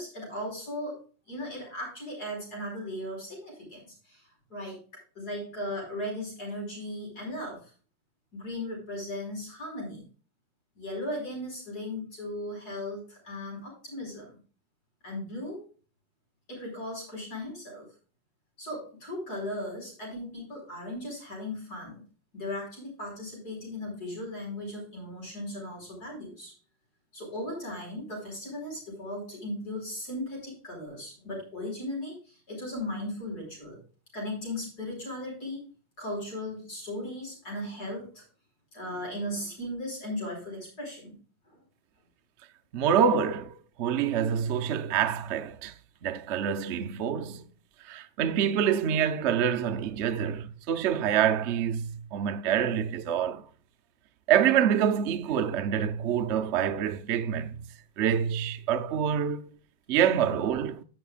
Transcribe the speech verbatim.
It also, you know, it actually adds another layer of significance, like like uh, red is energy and love, green represents harmony, yellow again is linked to health and optimism, and blue, it recalls Krishna himself. So, through colors, I think people aren't just having fun, they're actually participating in a visual language of emotions and also values. So, over time, the festival has evolved to include synthetic colors, but originally, it was a mindful ritual connecting spirituality, cultural stories, and health uh, in a seamless and joyful expression. Moreover, Holi has a social aspect that colors reinforce. When people smear colors on each other, social hierarchies momentarily dissolve. Everyone becomes equal under a coat of vibrant pigments, rich or poor, young or old.